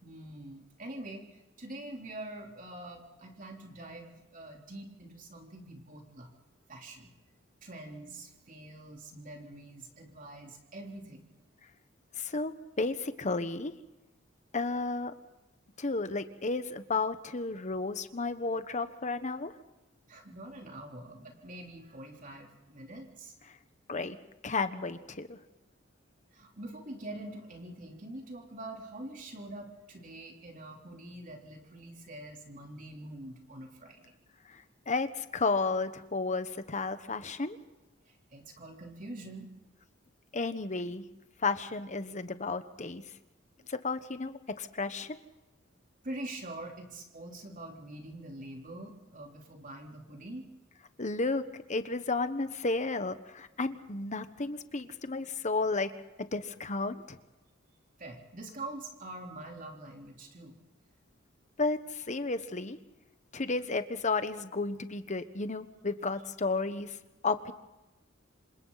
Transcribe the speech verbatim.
Hmm. Anyway, today we are. Uh, I plan to dive uh, deep into something we both love: fashion, trends, fails, memories, advice, everything. So basically, uh, dude, like, is about to roast my wardrobe for an hour? Not an hour, but maybe forty-five minutes. Great, can't wait to. Before we get into anything, can we talk about how you showed up today in a hoodie that literally says Monday mood on a Friday? It's called versatile fashion. It's called confusion. Anyway, fashion isn't about days. It's about, you know, expression. Pretty sure it's also about reading the label uh, before buying the hoodie. Look, it was on a sale, and nothing speaks to my soul like a discount. Fair. Discounts are my love language too. But seriously, today's episode is going to be good. You know, we've got stories, opinions,